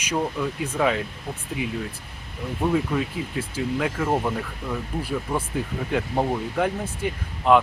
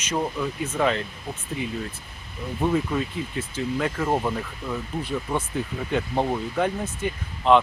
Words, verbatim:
що Ізраїль обстрілюють великою кількістю некерованих, дуже простих ракет малої дальності, а